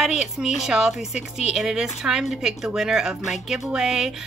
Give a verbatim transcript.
It's me, Shawol three sixty, and it is time to pick the winner of my giveaway.